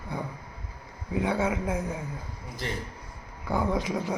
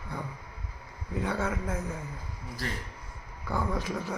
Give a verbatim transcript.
बिना कारण नाही जायचं. काम असलं तर